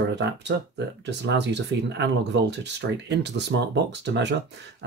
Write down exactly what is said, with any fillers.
adapter that just allows you to feed an analog voltage straight into the smart box to measure.